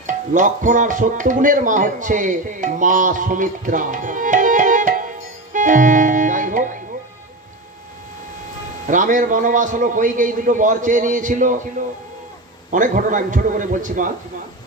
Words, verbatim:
লক্ষণ আর শত্রুঘ্নের মা হচ্ছে মা সুমিত্রা। যাই হোক, রামের বনবাস হলো, কইকেয়ী দুটো বর চেয়ে নিয়েছিল, অনেক ঘটনা আমি ছোট করে বলছি মা।